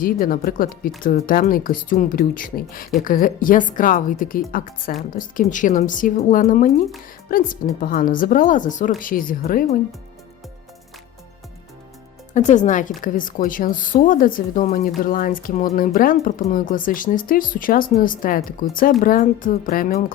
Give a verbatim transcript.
Йде, наприклад, під темний костюм брючний, як яскравий такий акцент. Ось таким чином сів Олена мені. В принципі, непогано. Забрала за сорок шість гривень. А це знахідка від Scotch енд Soda, це відомий нідерландський модний бренд, пропонує класичний стиль з сучасною естетикою. Це бренд преміум